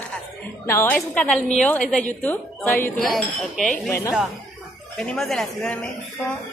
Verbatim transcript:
No, es un canal mío, es de YouTube. Soy okay. youtuber. Ok, Listo. Bueno. Venimos de la Ciudad de México.